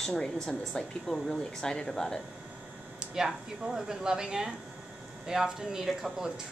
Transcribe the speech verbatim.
Rate and this, like, people are really excited about it. Yeah, people have been loving it. They often need a couple of